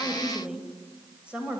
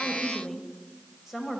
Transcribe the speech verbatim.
Oh, usually. Some were